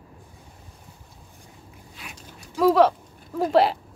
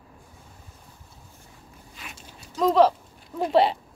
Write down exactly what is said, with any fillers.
Move up. Move back.